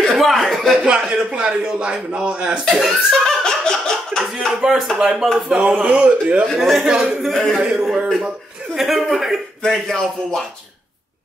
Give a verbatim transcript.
Right. Apply, it apply to your life in all aspects. It's universal, like motherfucker. Don't do it. Yep. Motherfucker. I hear the word. Right. Thank y'all for watching.